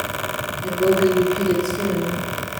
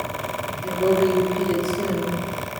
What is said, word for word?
The global youth today soon.